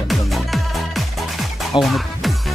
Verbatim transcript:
Oh,